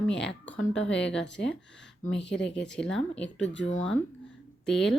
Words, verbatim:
আমি এক ঘন্টা হয়ে গেছে মেখে রেখেছিলাম। একটু জোয়ান তেল